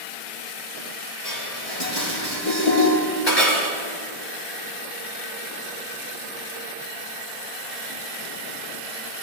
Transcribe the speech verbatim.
(no speech)